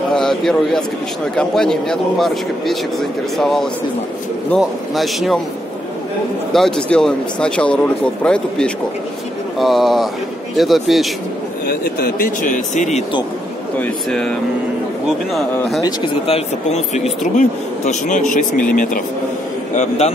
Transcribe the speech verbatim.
Первой вятской печной компании. Меня тут парочка печек заинтересовала сильно. Но начнем. Давайте сделаем сначала ролик вот про эту печку. Это печь. Это печь серии топ. То есть глубина ага. печки изготавливается полностью из трубы толщиной шесть миллиметров.